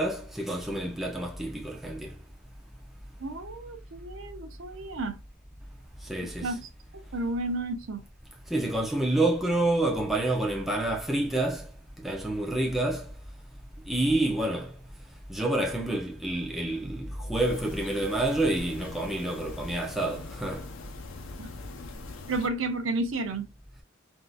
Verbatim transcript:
se consume en el plato más típico argentino. Oh, qué bien, no sabía. Sí, sí, sí. Pero bueno eso. Sí, se consume el locro acompañado con empanadas fritas, que también son muy ricas. Y bueno, yo por ejemplo el, el, el jueves fue primero de mayo y no comí locro, comí asado. ¿Pero por qué? ¿Por qué lo hicieron?